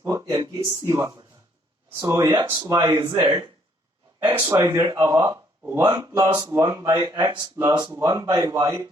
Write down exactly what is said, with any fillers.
तो यानी सी वन बटा so x Y Z x Y Z अब वन plus one by x plus one by Y